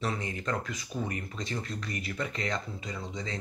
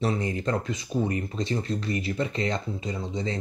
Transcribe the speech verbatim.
non neri, però più scuri, un pochettino più grigi, perché appunto erano due denti